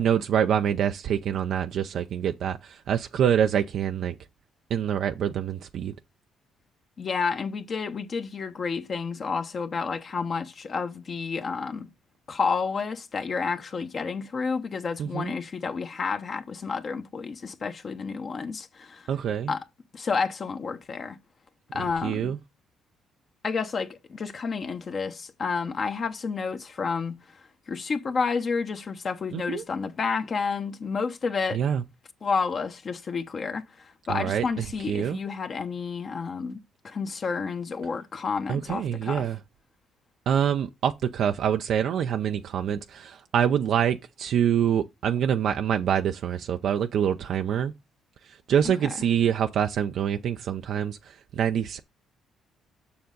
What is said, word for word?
notes right by my desk taken on that, just so I can get that as good as I can, like in the right rhythm and speed. Yeah, and we did we did hear great things also about like how much of the um call list that you're actually getting through, because that's mm-hmm. one issue that we have had with some other employees, especially the new ones. Okay. Uh, so excellent work there. Thank um, you. I guess like just coming into this, um, I have some notes from your supervisor, just from stuff we've mm-hmm. noticed on the back end. Most of it yeah. flawless, just to be clear. But All I just right, wanted to see you. if you had any um, concerns or comments okay, off the cuff. Yeah. Um, off the cuff, I would say I don't really have many comments. I would like to, I'm gonna, I might buy this for myself, but I would like a little timer, just so okay. I could see how fast I'm going. I think sometimes ninety,